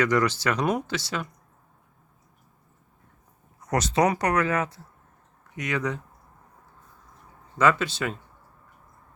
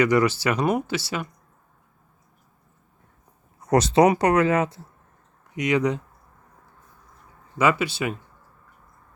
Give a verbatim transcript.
Де розтягнутися, хвостом повиляти, є де. Да, Пірсюнь?